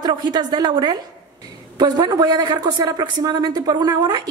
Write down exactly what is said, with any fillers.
hojitas de laurel. Pues bueno, voy a dejar cocer aproximadamente por una hora.